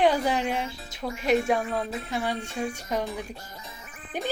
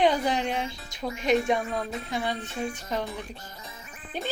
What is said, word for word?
Beyaz her yer. Çok heyecanlandık. Hemen dışarı çıkalım dedik.